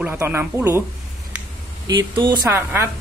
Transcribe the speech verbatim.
atau enam puluh itu saat